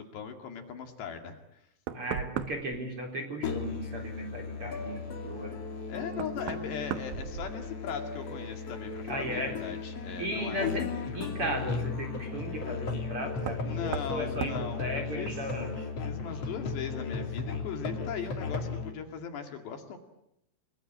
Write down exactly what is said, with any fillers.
do pão e comer com a mostarda. Ah, porque aqui a gente não tem costume de se alimentar de carne crua. É, não, não é, é, é só nesse prato que eu conheço também, pra falar ah, é? a verdade. É, e é. nessa, em casa, você tem costume de fazer esse prato? Sabe? Não, ou é só não. Em fiz, fiz umas duas vezes na minha vida, inclusive tá aí um negócio que eu podia fazer mais, que eu gosto